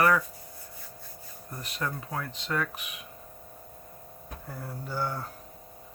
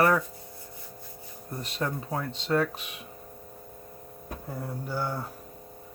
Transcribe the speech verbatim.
together with a seven point six, and uh,